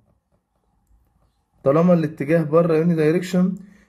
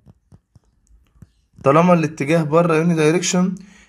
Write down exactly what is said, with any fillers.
طالما الاتجاه بره يوني دايركشن